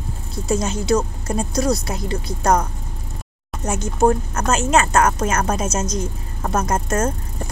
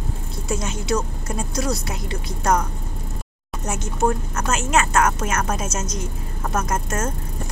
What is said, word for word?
Kita yang hidup kena teruskan hidup kita. Lagipun, abang ingat tak apa yang abang dah janji? Abang kata